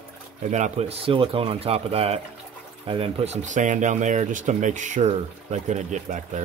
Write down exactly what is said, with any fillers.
and then I put silicone on top of that, and then put some sand down there just to make sure they couldn't get back there.